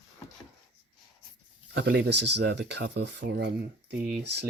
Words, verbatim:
I believe this is uh, the cover for um, the sleeve.